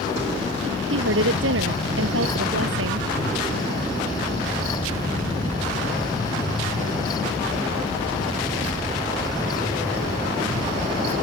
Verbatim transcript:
He heard it at dinner and posted a blessing.